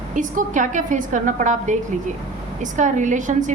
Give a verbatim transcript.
इसको क्या क्या फेस करना पड़ा आप देख लीजिए। इसका रिलेशनशिप